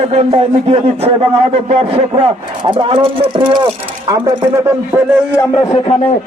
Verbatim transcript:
মিটিয়ে দিচ্ছে এবং আমাদের দর্শকরা আমরা আনন্দ প্রিয়, আমরা বিনোদন পেলেই আমরা সেখানে